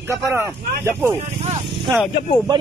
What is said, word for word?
Kapara, Japu. Ah, Japu.